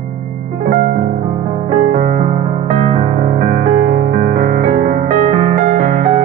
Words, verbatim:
(no speech)